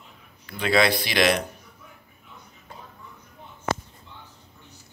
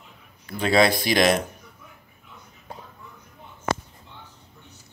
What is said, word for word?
The guys see that.